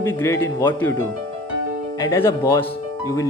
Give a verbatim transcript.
be great in what you do, and as a boss, you will